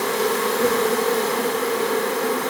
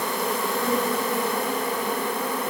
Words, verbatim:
(no speech)